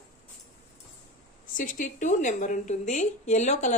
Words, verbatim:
Sixty two number ఉంటుంది. Yellow colour